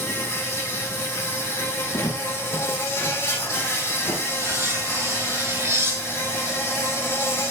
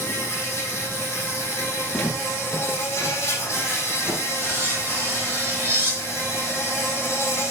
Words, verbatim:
(no speech)